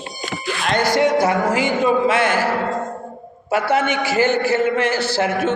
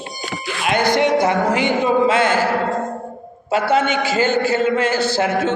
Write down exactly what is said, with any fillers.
कि ऐसे धनुही तो मैं पता नहीं खेल खेल में सरजू